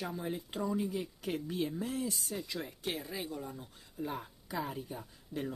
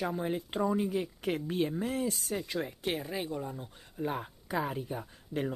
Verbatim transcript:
diciamo elettroniche che B M S, cioè che regolano la carica del